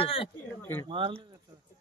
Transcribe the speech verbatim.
मार